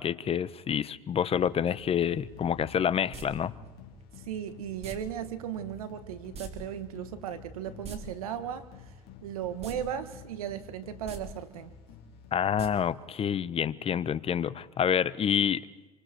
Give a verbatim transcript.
que, que sí, vos solo tenés que como que hacer la mezcla, ¿no? Sí, y ya viene así como en una botellita, creo, incluso para que tú le pongas el agua, lo muevas y ya de frente para la sartén. Ah, ok, entiendo, entiendo. A ver, y